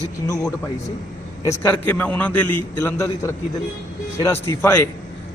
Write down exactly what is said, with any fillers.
ਕਿੰਨੂੰ vote ਪਾਈ ਸੀ। ਇਸ ਕਰਕੇ ਮੈਂ ਉਹਨਾਂ ਦੇ ਲਈ ਜਲੰਧਰ ਦੀ ਤਰੱਕੀ ਦੇ ਲਈ ਜਿਹੜਾ ਅਸਤੀਫਾ ਹੈ